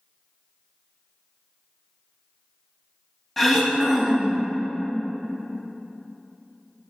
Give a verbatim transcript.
(no speech)